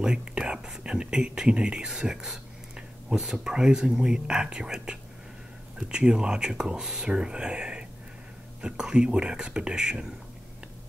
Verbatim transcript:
lake depth in eighteen eighty-six was surprisingly accurate. The Geological Survey, the Cleetwood Expedition,